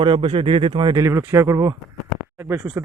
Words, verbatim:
পরে অবশ্যই ধীরে ধীরে তোমাদের ডেইলি ব্লগ শেয়ার করবো। থাকবে সুস্থ।